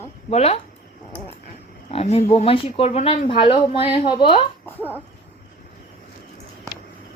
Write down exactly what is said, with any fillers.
বলো আমি বদমাশি করব না, আমি ভালো ময় হব।